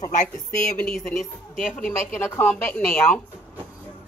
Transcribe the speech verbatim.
from like the seventies, and it's definitely making a comeback now.